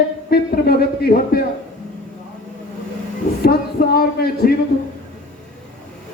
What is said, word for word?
मित्र भगत की हत्या, संसार में जीवित